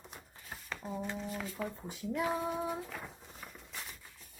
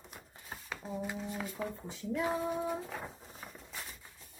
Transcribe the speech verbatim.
어, 이걸 보시면